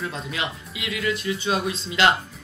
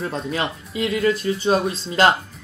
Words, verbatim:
받으며 일 위를 질주하고 있습니다.